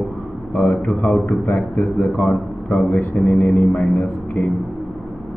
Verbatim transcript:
uh, to how to practice the chord progression in any minor scale.